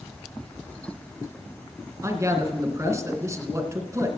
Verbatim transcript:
I gathered from the press that this is what took place.